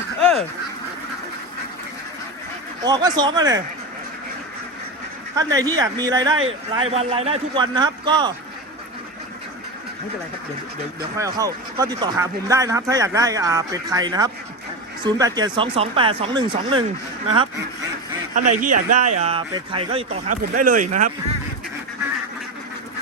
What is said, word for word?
เออออกมาสองกันเลยท่านใดที่อยากมีรายได้รายวันรายได้ทุกวันนะครับก็ไม่เป็นไรครับเดี๋ยวเดี๋ยวเดี๋ยวค่อยเอาเข้าก็ติดต่อหาผมได้นะครับถ้าอยากได้อ่าเป็ดไข่นะครับศูนย์ แปด เจ็ด สอง สอง แปด สอง หนึ่ง สอง หนึ่งนะครับท่านใดที่อยากได้อ่าเป็ดไข่ก็ติดต่อหาผมได้เลยนะครับ